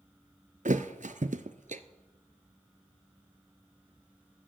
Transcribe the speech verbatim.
(no speech)